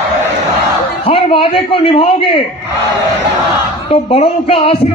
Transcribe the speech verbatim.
हर वादे को निभाओगे तो बड़ों का आशीर्वाद